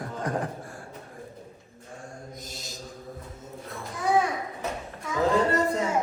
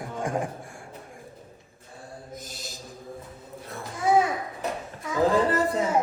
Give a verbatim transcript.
Öyle sen.